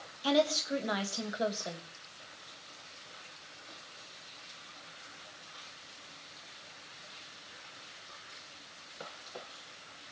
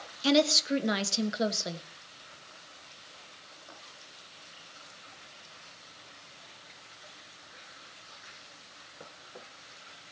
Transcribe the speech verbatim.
Kenneth scrutinized him closely.